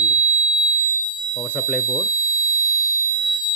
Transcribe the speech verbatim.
power supply board,